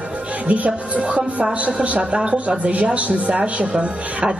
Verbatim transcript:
Ди лъэпкъ цӏыкӏухэм фащэхэр щатӏагъуэу щӏадзэжащ нысащэхэм.